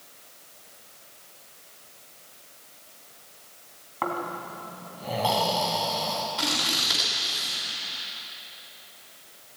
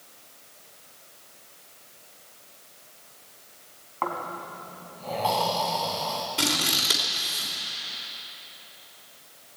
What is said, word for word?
(no speech)